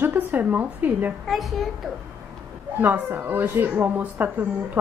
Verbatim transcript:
Ajuda seu irmão, filha? Ajudo. Nossa, hoje o almoço tá tumultuado.